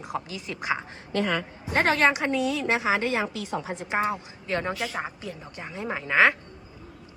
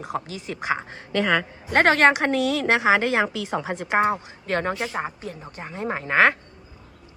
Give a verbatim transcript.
ขอบยี่สิบค่ะนะคะและดอกยางคันนี้นะคะได้ยางปีสองพันสิบเก้าเดี๋ยวน้องจ้าจ๋าเปลี่ยนดอกยางให้ใหม่นะ